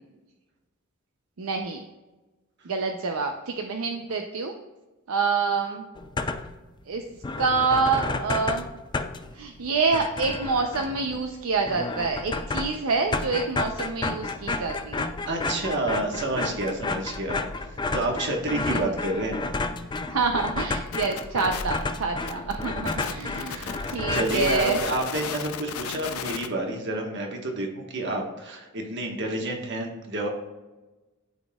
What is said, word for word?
नहीं, गलत जवाब। ठीक है, मैं हिंट देती हूँ। इसका आ, ये एक मौसम में यूज किया जाता है, एक चीज है जो एक मौसम में यूज की जाती है। अच्छा, समझ गया समझ गया। तो आप छतरी की बात कर रहे हैं? हाँ, यस, छाता छाता। ठीक चलिए, है। आपने इतना सब कुछ पूछा, अब मेरी बारी। जरा मैं भी तो देखूं कि आप इतने इंटेलिजेंट हैं। जवाब